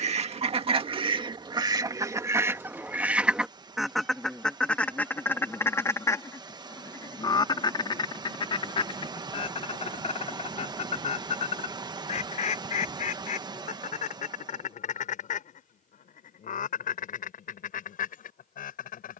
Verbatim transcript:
(no speech)